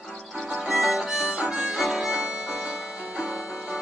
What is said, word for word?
(no speech)